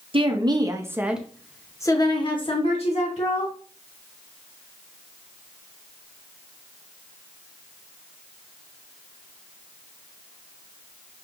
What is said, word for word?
Dear me, I said. So then I have some virtues after all?